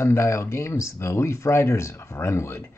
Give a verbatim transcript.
Sundial Games, the Leaf Riders of Wrenwood.